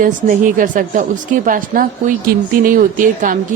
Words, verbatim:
नहीं कर सकता। उसके पास ना कोई गिनती नहीं होती है काम की।